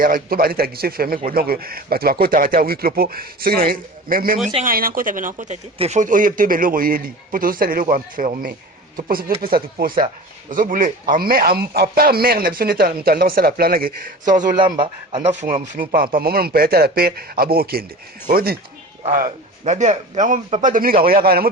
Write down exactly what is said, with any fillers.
to ba nita guichet fermé pour donc bato ba kota rata huis clos pour ceux même même osenga ina kota bena kota te te faut oyepte be logo yeli pour to ça le logo enfermé to pose to ça to pose ça zo boulé en mer à part mer na biso neta tendance à la plana que so zo lamba anda funga mfinu pa pa moment mpayata la paire abo okende odi ah na bien papa Dominique Aroyaka